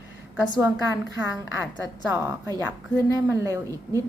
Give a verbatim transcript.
กระทรวงการคลังอาจจะเจาะขยับขึ้นให้มันเร็วอีกนิด